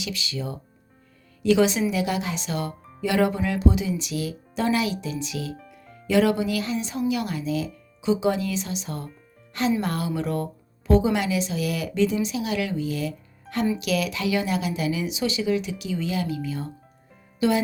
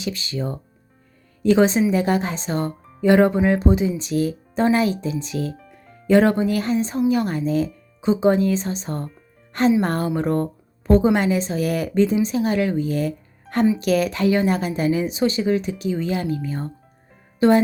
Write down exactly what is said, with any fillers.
하십시오. 이것은 내가 가서 여러분을 보든지 떠나 있든지 여러분이 한 성령 안에 굳건히 서서 한 마음으로 복음 안에서의 믿음 생활을 위해 함께 달려나간다는 소식을 듣기 위함이며 또한